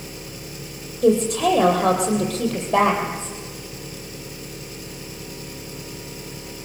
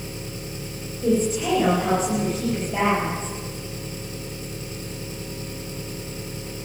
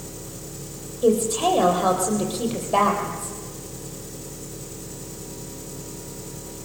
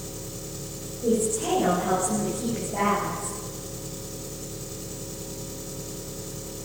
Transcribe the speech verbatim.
Its tail helps him to keep his balance.